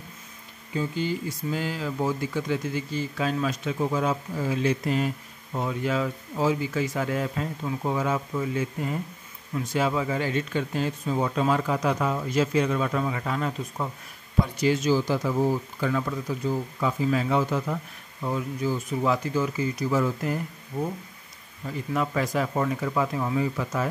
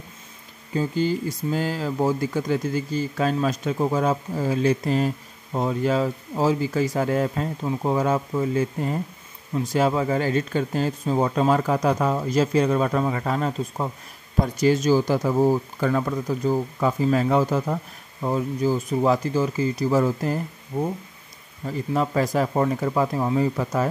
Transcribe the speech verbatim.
क्योंकि इसमें बहुत दिक्कत रहती थी कि काइन मास्टर को अगर आप लेते हैं और या और भी कई सारे ऐप हैं तो उनको अगर आप लेते हैं, उनसे आप अगर एडिट करते हैं तो उसमें वाटरमार्क आता था, या फिर अगर वाटरमार्क हटाना है तो उसका परचेज़ जो होता था वो करना पड़ता था, जो काफ़ी महंगा होता था। और जो शुरुआती दौर के यूट्यूबर होते हैं वो इतना पैसा अफोर्ड नहीं कर पाते हैं, हमें भी पता है।